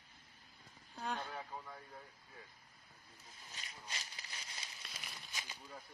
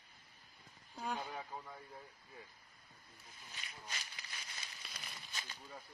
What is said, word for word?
Ale jak ona ile, wiesz, tak głęboko, no. Góra się